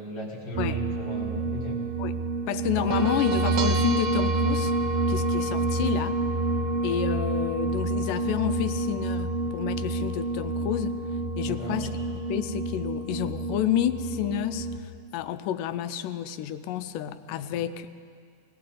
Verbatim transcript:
La Ouais. technologie pour, heu, OK. Oui, parce que normalement, il devait avoir le film de Tom Cruise qui s qui est sorti là et heu, donc ils avaient enlevé Sinner pour mettre le film de Tom Cruise et je crois D'accord. ce qu'ils ont fait, c'est qu'ils l'ont ils ont remis Sinners, heu, en programmation aussi, je pense, heu, avec